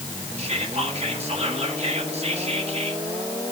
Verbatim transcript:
Shake, okay, so they're looking at you, see shaky.